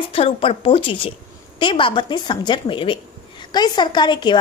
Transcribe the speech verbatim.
સ્થળ ઉપર પહોંચી છે તે બાબતની સમજણ મેળવે. કઈ સરકારે કેવા